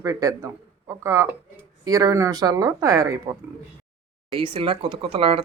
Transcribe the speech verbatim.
పెట్టేద్దాం. ఒక ఇరవై నిమిషాల్లో తయారైపోతుంది. రైస్ ఇలా కొత్త కొత్తలాడుతుంది.